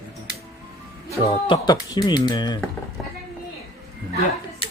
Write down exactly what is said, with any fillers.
야, 딱딱 힘이 있네. 음.